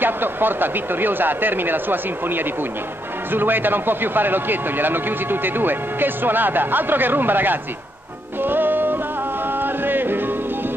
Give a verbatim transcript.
Piatto porta vittoriosa a termine la sua sinfonia di pugni. Zulueta non può più fare l'occhietto, gliel'hanno chiusi tutti e due. Che suonata, altro che rumba, ragazzi!